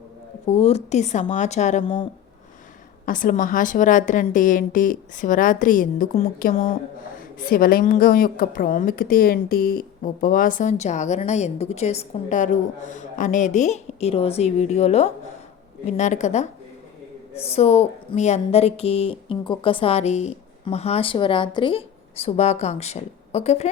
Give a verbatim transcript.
పూర్తి సమాచారము, అసలు మహాశివరాత్రి అంటే ఏంటి, శివరాత్రి ఎందుకు ముఖ్యమో, శివలింగం యొక్క ప్రాముఖ్యత ఏంటి, ఉపవాసం జాగరణ ఎందుకు చేసుకుంటారు అనేది ఈరోజు ఈ వీడియోలో విన్నారు కదా. సో మీ అందరికీ ఇంకొకసారి మహాశివరాత్రి శుభాకాంక్షలు. Okay friends.